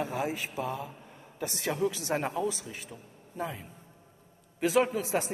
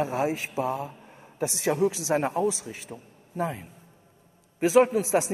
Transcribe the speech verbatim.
erreichbar. Das ist ja höchstens eine Ausrichtung. Nein, wir sollten uns das nicht